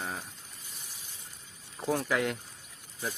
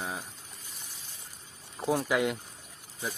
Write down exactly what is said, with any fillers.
โค่นไก่